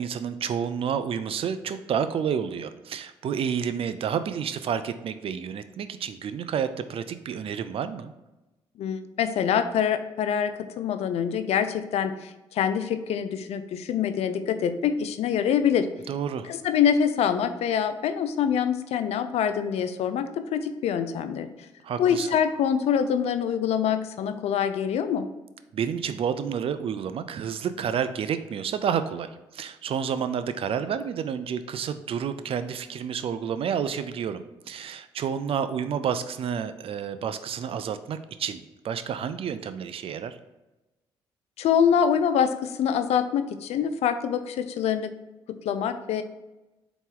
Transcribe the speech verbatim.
insanın çoğunluğa uyması çok daha kolay oluyor. Bu eğilimi daha bilinçli fark etmek ve yönetmek için günlük hayatta pratik bir önerim var mı? Hımm. Mesela karar karara katılmadan önce gerçekten kendi fikrini düşünüp düşünmediğine dikkat etmek işine yarayabilir. Doğru. Kısa bir nefes almak veya "Ben olsam yalnızken ne yapardım?" diye sormak da pratik bir yöntemdir. Bu Haklısın. içsel kontrol adımlarını uygulamak sana kolay geliyor mu? Benim için bu adımları uygulamak hızlı karar gerekmiyorsa daha kolay. Son zamanlarda karar vermeden önce kısa durup kendi fikrimi sorgulamaya alışabiliyorum. Çoğunluğa uyma baskısını, eee, baskısını azaltmak için başka hangi yöntemler işe yarar? Çoğunluğa uyma baskısını azaltmak için farklı bakış açılarını kutlamak ve